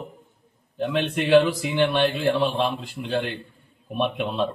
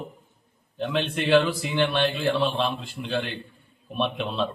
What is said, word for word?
MLC గారు senior నాయకులు యనమల రామకృష్ణ గారి కుమార్తె ఉన్నారు.